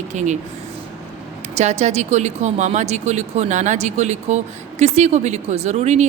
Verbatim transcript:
लिखेंगे। चाचा जी को लिखो, मामा जी को लिखो, नाना जी को लिखो, किसी को भी लिखो, ज़रूरी नहीं